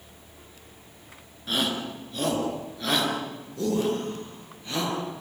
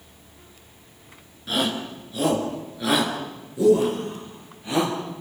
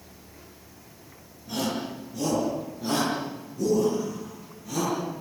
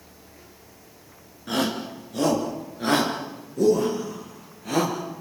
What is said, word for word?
(no speech)